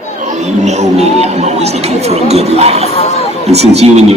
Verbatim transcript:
You know me, I'm always looking for a good laugh. And since you and your